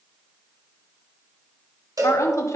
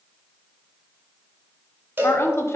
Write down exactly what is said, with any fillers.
Our Uncle